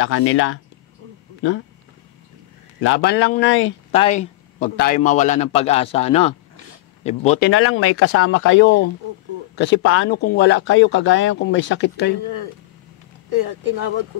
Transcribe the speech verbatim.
sa kanila. No? Laban lang, Nay, Tay. Huwag tayo mawala ng pag-asa, no? E, buti na lang may kasama kayo. Kasi paano kung wala kayo, kagaya kung may sakit kayo? Kaya tinawag ko